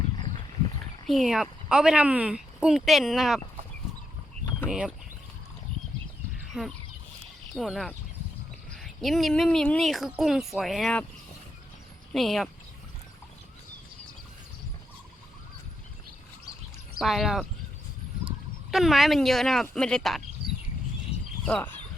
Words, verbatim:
นี่ครับเอาไปทำกุ้งเต้นนะครับนี่ครับครับโน่นครับยิ้มยิ้มยิ้มยิ้มนี่คือกุ้งฝอยนะครับนี่ครับไปแล้วต้นไม้มันเยอะนะครับไม่ได้ตัดก็